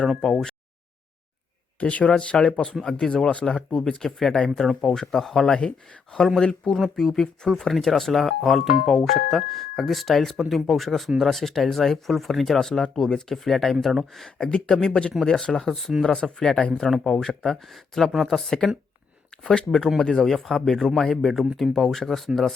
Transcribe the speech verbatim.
मित्रांनो पाहू केशवराज शाळेपासून अगदी जवळ असलेला हा to be H K flat आहे मित्रांनो, पाहू शकता हॉल आहे. हॉलमधील पूर्ण पी ओ पी फुल फर्निचर असलेला हॉल तुम्ही पाहू शकता. अगदी स्टाईल्स पण तुम्ही पाहू शकता, सुंदर असे स्टाईल्स आहे. फुल फर्निचर असलेला to be H K flat आहे मित्रांनो. अगदी कमी बजेटमध्ये असलेला हा सुंदर असा फ्लॅट आहे मित्रांनो, पाहू शकता. चला आपण आता सेकंड फर्स्ट बेडरूममध्ये जाऊया. हा बेडरूम आहे. बेडरूम तुम्ही पाहू शकता सुंदर